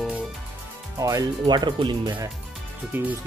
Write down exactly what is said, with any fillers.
oil water cooling में है, क्योंकि